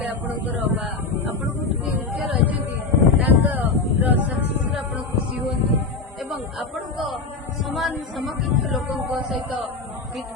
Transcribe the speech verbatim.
ଆପଣଙ୍କର ଆପଣ ଯିଏ ରହିଛନ୍ତି ତାଙ୍କର ସକ୍ସେସରେ ଆପଣ ଖୁସି ହୁଅନ୍ତୁ ଏବଂ ଆପଣଙ୍କ ସମାନ ସମକକ୍ଷ ଲୋକଙ୍କ ସହିତ